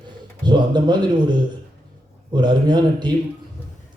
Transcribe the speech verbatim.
So அந்த மாதிரி ஒரு ஒரு அருமையான டீம்.